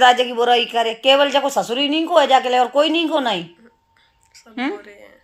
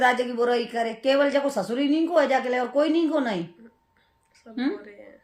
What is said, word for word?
दादा की बुराई करे, केवल जाको ससुरी नहीं को है जाके ले और कोई नहीं को नहीं। सब बोल रहे हैं।